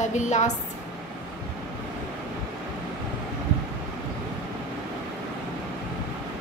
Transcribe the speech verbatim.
Billas,